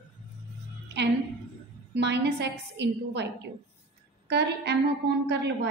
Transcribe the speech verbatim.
n minus x into y cube. Curl m upon curl y